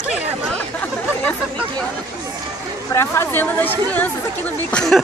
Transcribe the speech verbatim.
pequena, criança pequena, para a fazenda das crianças aqui no Biquíni.